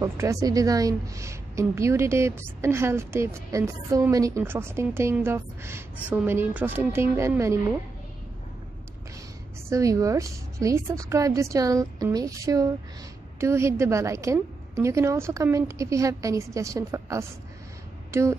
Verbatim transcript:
of dressy design and beauty tips and health tips and so many interesting things of so many interesting things and many more. So viewers, please subscribe this channel and make sure to hit the bell icon, and you can also comment if you have any suggestion for us to